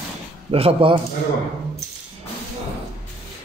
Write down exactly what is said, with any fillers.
Merhaba. Merhaba.